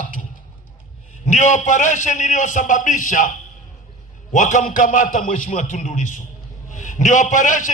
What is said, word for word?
Ndio operation iliyosababisha wakamkamata Mheshimiwa Tundu Lissu. Ndio operation